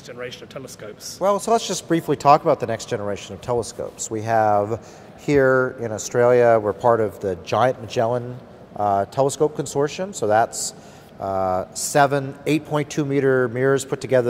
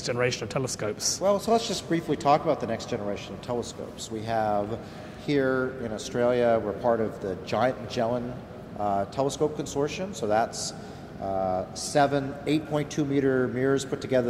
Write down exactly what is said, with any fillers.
generation of telescopes. Well, so let's just briefly talk about the next generation of telescopes. We have here in Australia, we're part of the Giant Magellan uh, Telescope Consortium, so that's uh, seven eight point two meter mirrors put together